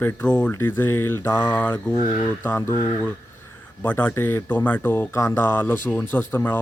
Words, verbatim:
petrol, diesel, डाळ, गूळ, तांदूळ, बटाटे, टोमॅटो, कांदा, लसूण स्वस्त मिळावं